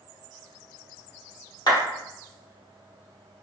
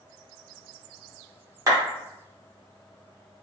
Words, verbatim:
(no speech)